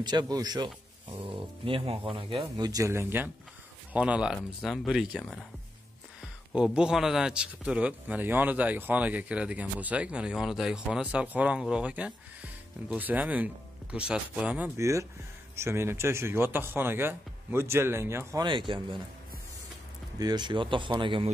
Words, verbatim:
Bu shu mehmonxonaga mo'ljallangan xonalarimizdan biri ekan mana. Xo'p, bu xonadan chiqib turib, mana yonidagi xonaga kiradigan bo'lsak, mana yonidagi xona sal qorong'iroq ekan. Bo'lsa ham men ko'rsatib qo'yaman. Bu yer o'sha menimcha shu yotoqxonaga mo'ljallangan xona ekan buni. Bu yer shu yotoqxonaga